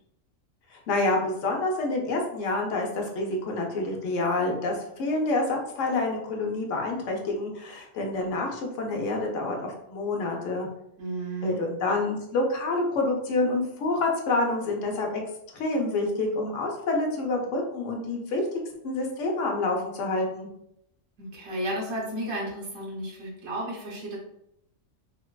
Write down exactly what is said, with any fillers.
Na ja, besonders in den ersten Jahren, da ist das Risiko natürlich real, dass fehlende Ersatzteile eine Kolonie beeinträchtigen, denn der Nachschub von der Erde dauert oft Monate. Mhm. Redundanz, lokale Produktion und Vorratsplanung sind deshalb extrem wichtig, um Ausfälle zu überbrücken und die wichtigsten Systeme am Laufen zu halten. Okay, ja, das war jetzt mega interessant und ich ver glaube, ich verstehe